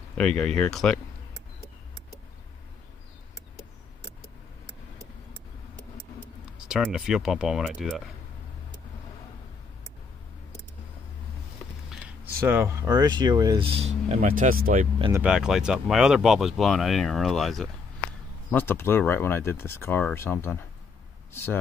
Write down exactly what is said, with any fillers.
There you go, you hear it click? Let's turn the fuel pump on when I do that. So our issue is, and my test light in the back lights up. My other bulb was blown, I didn't even realize it. Must have blew right when I did this car or something. So